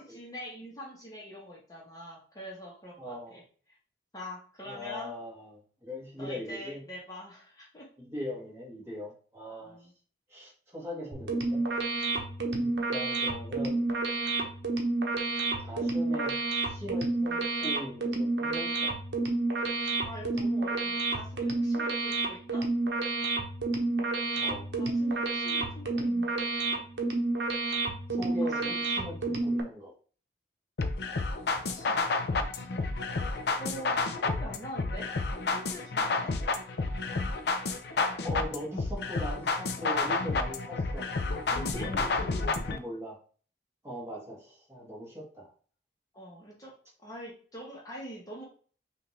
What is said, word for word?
진행, 인상 진행 이런 거 있잖아. 그래서 그런 것 같아. 어, 자, 그러면 아, 이런 너 식이라 이제 이거지? 내봐. 이 대 영이네, 이 대 영. 아, 음, 씨, 소사게 생겼는데? 일단 그러면 가슴에 핵심을 품고 있는 것은 뭘까? 아, 이거 너무 어려운데. 가슴에 핵심을 품고 있다? 어, 가슴에 핵심을 품고 있다? 속에 핵심을 품고 있는 거. 어, 생각이 안 나는데? 어, 너도 썼고 나도 썼고 우리도 많이 썼어. 뭔지 몰라. 어, 맞아. 씨, 아, 너무 쉬웠다. 어, 좀, 아이, 너무, 아이, 너무